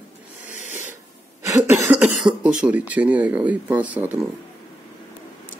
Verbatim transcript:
ओ sorry छः नहीं आएगा भाई, पाँच सात नौ।